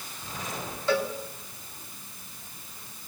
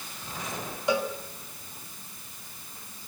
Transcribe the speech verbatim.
(no speech)